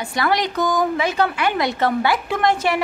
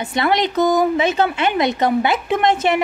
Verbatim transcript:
अस्सलाम वालेकुम, welcome and welcome back to my channel.